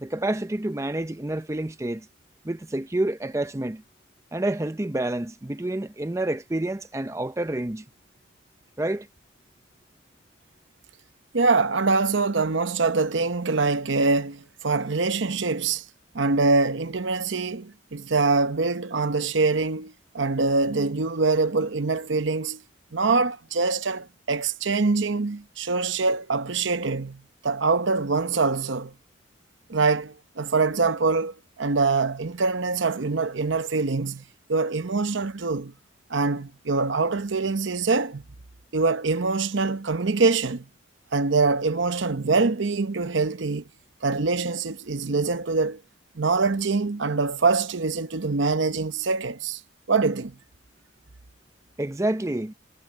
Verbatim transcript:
The capacity to manage inner feeling states with secure attachment and a healthy balance between inner experience and outer range, right? Yeah, and also the most of the thing like uh, for relationships and uh, intimacy, it's uh, built on the sharing and uh, the new variable inner feelings, not just an exchanging social appreciated, the outer ones also like uh, for example and uh, inconvenience of inner inner feelings your emotional truth and your outer feelings is a your emotional communication and there are emotional well-being to healthy the relationships is listen to the knowledging and the first listen to the managing seconds. What do you think? Exactly.